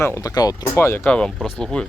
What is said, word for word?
Отака от труба, яка вам прослугує